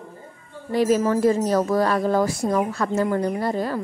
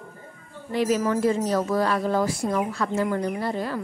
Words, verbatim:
नैबे मन्दिरनियावबो आगोलाव सिङाव हाबनो मोनोमोन आरो